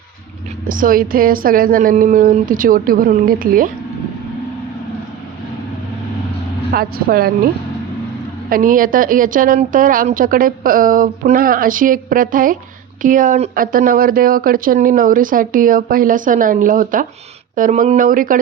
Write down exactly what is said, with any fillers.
So इथे सगळ्या जणांनी मिळून तिची ओटी भरून घेतली आहे पाच फळांनी. आणि आता याच्यानंतर आमच्याकडे प पुन्हा अशी एक प्रथा आहे की आता नवरदेवाकडच्यांनी नवरीसाठी पहिला सण आणला होता, तर मग नवरीकडे